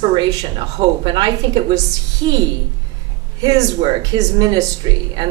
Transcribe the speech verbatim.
inspiration, a hope, and I think it was he, his work, his ministry, and